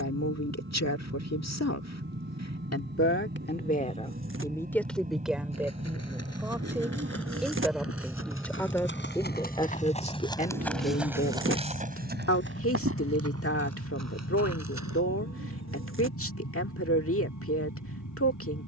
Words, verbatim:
by moving a chair for himself, and Berg and Vera immediately began their evening party, interrupting each other in their efforts to entertain their guest. Out hastily retired from the drawing-room door, at which the Emperor reappeared, talking